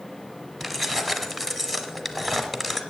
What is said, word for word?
(no speech)